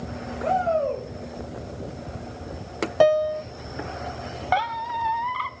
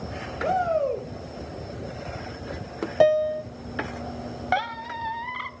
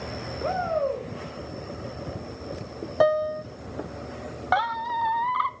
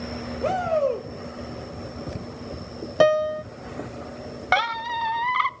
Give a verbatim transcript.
(no speech)